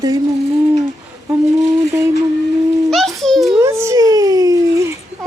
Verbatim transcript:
Day Momo. Amu, day Momo. Lucy.